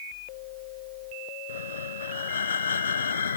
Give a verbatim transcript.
(no speech)